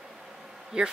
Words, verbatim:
You're